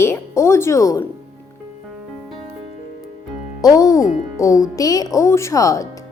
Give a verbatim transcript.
ওজন। ঔ, ঔতে ঔষধ।